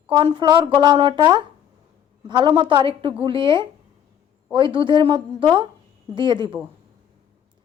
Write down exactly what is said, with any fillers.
Cornflour গোলানোটা ভালো মতো আরেকটু গুলিয়ে ওই দুধের মধ্যে দিয়ে দিব।